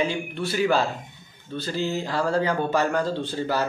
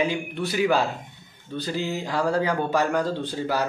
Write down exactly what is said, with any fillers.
यानी दूसरी बार दूसरी हाँ मतलब यहाँ भोपाल में है तो दूसरी बार